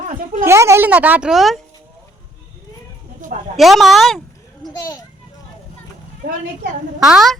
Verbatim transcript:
ఏం వెళ్ళిందా డాక్టరు? ఏమా